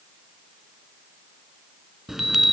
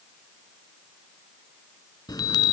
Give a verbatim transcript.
(no speech)